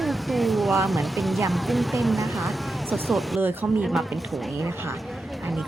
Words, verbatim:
ตัวเหมือนเป็นยำกุ้งเต้นนะคะสดๆเลยเขามีมาเป็นถุงนี้นะคะอันนี้